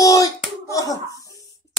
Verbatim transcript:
Ôi.